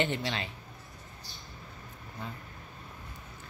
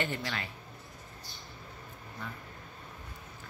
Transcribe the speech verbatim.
thêm cái này đó.